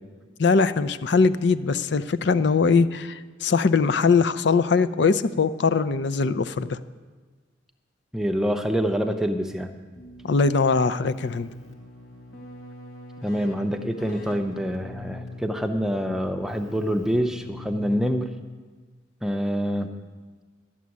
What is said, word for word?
لا لا، احنا مش محل جديد، بس الفكرة ان هو ايه، صاحب المحل حصل له حاجة كويسة فهو قرر إنه ينزل الاوفر ده. اللي هو خلي الغلابة تلبس يعني. الله ينور على حضرتك يا فندم. تمام، عندك ايه تاني؟ طيب آه، كده خدنا واحد بولو البيج وخدنا النمر. آه